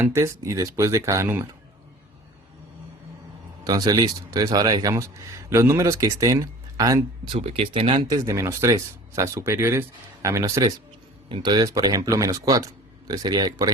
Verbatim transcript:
antes y después de cada número. Entonces listo, entonces ahora digamos los números que estén, an, que estén antes de menos tres, o sea superiores a menos tres. Entonces por ejemplo menos cuatro, entonces sería por ejemplo